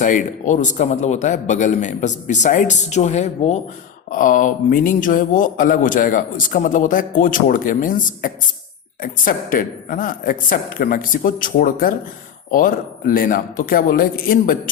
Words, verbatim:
Side, और उसका मतलब होता है बगल में। बस बिसाइड्स जो है वो मीनिंग uh, जो है वो अलग हो जाएगा। इसका मतलब होता है को छोड़ के, मीन्स एक्सेप्टेड, है ना, एक्सेप्ट करना, किसी को छोड़कर और लेना। तो क्या बोल रहे हैं कि इन बच्चों